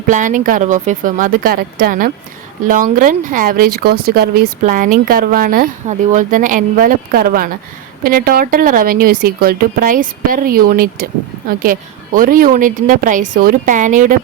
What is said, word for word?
Planning curve of A firm, അത് കറക്റ്റാണ്. Long run average cost curve is planning കർവാണ്. അതുപോലെ തന്നെ എൻവലപ്പ് കർവാണ്. പിന്നെ total revenue is equal to price per unit. Okay, ഒരു യൂണിറ്റിൻ്റെ price, ഒരു പാനയുടെ